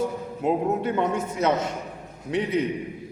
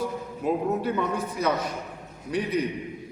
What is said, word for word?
მოbrუნდი მამის წიაღში. მიდი